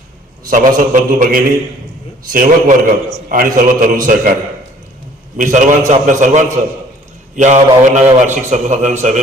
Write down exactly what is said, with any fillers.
सभासद बंधू भगिनी, सेवक वर्ग आणि सर्व तरुण सहकारी, मी सर्वांचं आपल्या सर्वांचं या बावन्नाव्या वार्षिक सर्वसाधारण सभे